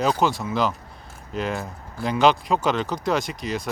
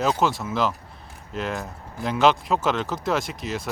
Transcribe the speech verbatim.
에어컨 성능, 예, 냉각 효과를 극대화시키기 위해서